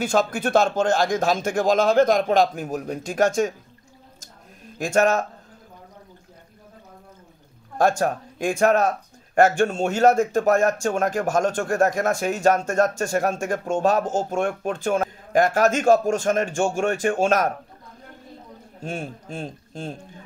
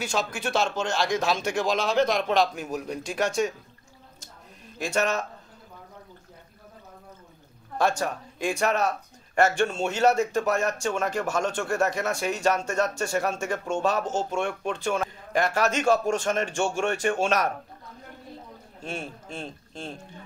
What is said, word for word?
সব কিছু তারপরে আগে ধাম থেকে বলা হবে, তারপর আপনি বলবেন, ঠিক আছে? এছাড়া আচ্ছা এছাড়া একজন মহিলা দেখতে পাওয়া যাচ্ছে, ওনাকে ভালো চোখে দেখে না, সেই জানতে যাচ্ছে, সেখান থেকে প্রভাব ও প্রয়োগ করছে, ওনার একাধিক অপারেশনের যোগ রয়েছে ওনার। হুম হুম হুম